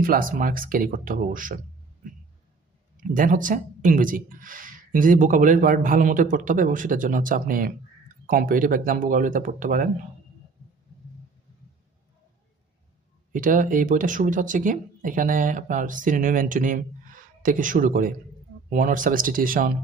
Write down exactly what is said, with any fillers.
Plus marks carry করতে হবে অবশ্যই। দেন হচ্ছে ইংরেজি ইংরেজি ভোকাবুলারি পার্ট ভালো মতোই পড়তে হবে এবং সেটার জন্য হচ্ছে আপনি কম্পিটিটিভ এক্সাম ভোকাবুলারিতে পড়তে পারেন। এটা এই বইটার সুবিধা হচ্ছে কি এখানে আপনার সিনোনিম অ্যান্টোনিম থেকে শুরু করে ওয়ান ওয়ার্ড সাবস্টিটিউশন